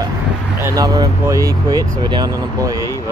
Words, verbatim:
Another employee quit, so we're down an employee.